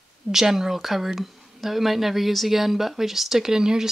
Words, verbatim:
general cupboard that we might never use again, but we just stick it in here just